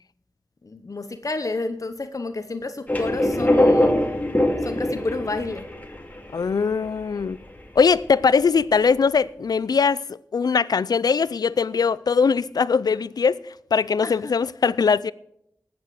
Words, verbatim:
musicales, entonces como que siempre sus coros son, son casi puros bailes. Ah. Oye, ¿te parece si tal vez, no sé, me envías una canción de ellos y yo te envío todo un listado de B T S para que nos empecemos a relacionar?